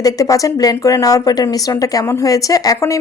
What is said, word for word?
দেখতে পাচ্ছেন ব্লেন্ড করে নেওয়ার পর এটার মিশ্রণটা কেমন হয়েছে। এখন